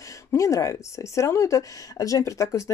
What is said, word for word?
Мне нравится. И все равно это джемпер такой